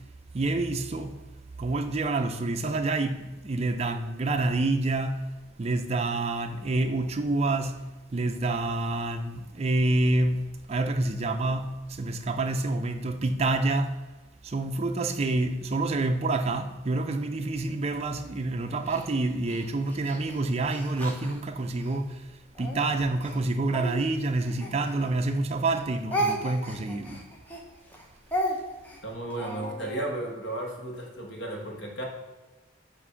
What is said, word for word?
Y he visto cómo llevan a los turistas allá y, y les dan granadilla, les dan eh, uchuvas, les dan, eh, hay otra que se llama, se me escapa en este momento, pitaya. Son frutas que solo se ven por acá. Yo creo que es muy difícil verlas en otra parte y, y de hecho uno tiene amigos y ay no, yo aquí nunca consigo pitaya, nunca consigo granadilla, necesitándola, me hace mucha falta y no, no pueden conseguirla. Está muy bueno, me gustaría probar frutas tropicales porque acá